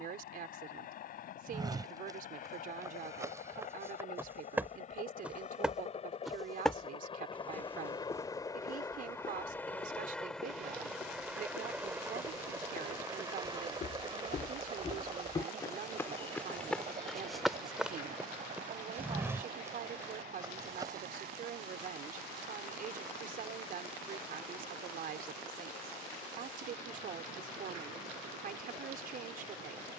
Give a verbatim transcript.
merest accident, seeing the advertisement for John Jago cut out of a newspaper and pasted into a book of curiosities kept by a friend. If he came across an especially big one, McNutt would throw it to the parent and tell him that no, his neighbors would have been none of these fine answers as to be. On the way home she confided to her cousins a method of securing revenge from an agent who was selling them three copies of the Lives of the Saints. Ought to be controlled this forenoon. My temper is changed of late.